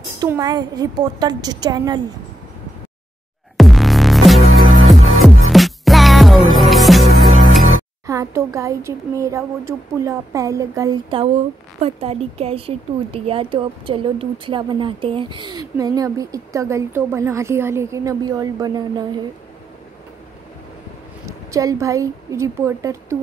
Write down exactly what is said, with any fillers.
to my reporter channel. हाँ तो guys मेरा वो जो पुलाव पहले गल था वो पता नहीं कैसे टूट गया, तो अब चलो दूसरा बनाते हैं। मैंने अभी इतना गल तो बना लिया लेकिन अभी और बनाना है। चल भाई रिपोर्टर तू